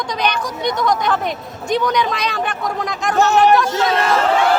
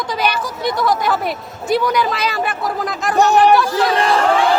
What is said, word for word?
তবে একত্রিত হতে হবে। জীবনের মায়া আমরা করব না, কারণ আমরা